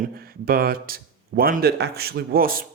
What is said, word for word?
but one that actually was